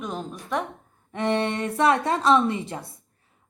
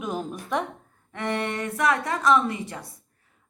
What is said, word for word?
koyduğumuzda e, zaten anlayacağız.